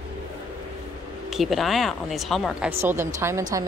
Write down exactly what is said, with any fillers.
keep an eye out on these Hallmark. I've sold them time and time